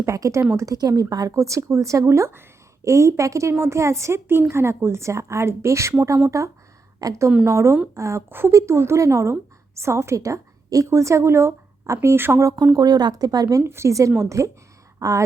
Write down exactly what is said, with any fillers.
প্যাকেটের মধ্যে থেকে আমি বার করছি কুলচাগুলো। এই প্যাকেটের মধ্যে আছে তিনখানা কুলচা আর বেশ মোটা মোটা, একদম নরম, খুবই তুলতুলে নরম, সফট এটা। এই কুলচাগুলো আপনি সংরক্ষণ করেও রাখতে পারবেন ফ্রিজের মধ্যে। আর